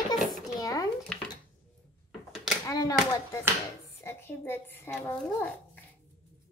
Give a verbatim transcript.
a stand. I don't know what this is. Okay, let's have a look.